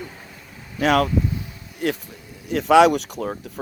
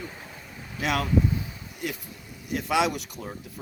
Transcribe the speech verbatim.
Now, if if I was clerk, the first